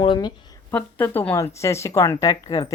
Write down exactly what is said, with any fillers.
त्यामुळे मी फक्त तुमच्याशी कॉन्टॅक्ट करते.